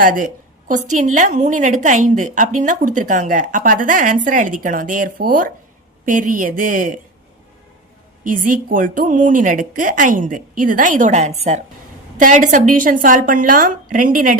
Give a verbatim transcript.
அது கொஸ்டின்ல மூணின் அடுக்கு ஐந்து அப்படின்னு தான் கொடுத்துருக்காங்க. அப்ப அதை தான் ஆன்சரா எழுதிக்கணும். தேர்ஃபோர் பெரியது இஸ் ஈக்குவல் டு மூணின் அடுக்கு ஐந்து. இதுதான் இதோட ஆன்சர். தேர்ட் சப்டிவிஷன் சால்வ் பண்ணலாம். ரெண்டின்